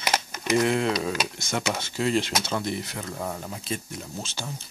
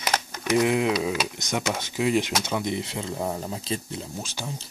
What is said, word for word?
Et euh, ça parce que je suis en train de faire la, la maquette de la Mustang